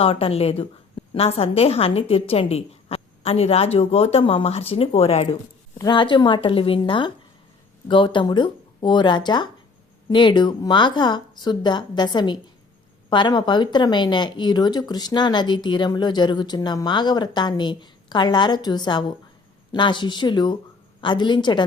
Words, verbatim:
అవటం లేదు, నా సందేహాన్ని తీర్చండి అని రాజు గౌతమ మహర్షిని కోరాడు. రాజు మాటలు విన్న గౌతముడు, ఓ రాజా, నేడు మాఘ శుద్ధ దశమి, పరమ పవిత్రమైన ఈరోజు కృష్ణానదీ తీరంలో జరుగుచున్న మాఘవ్రతాన్ని కళ్ళారా చూశావు. నా శిష్యులు అదిలించడం